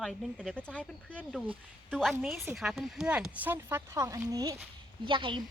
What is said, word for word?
หน่อยนึงแต่เดี๋ยวก็จะให้เพื่อนๆดูดูอันนี้สิคะเพื่อนๆเส้นฟักทองอันนี้ใหญ่